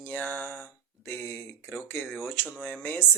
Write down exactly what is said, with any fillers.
niña de creo que de ocho o nueve meses.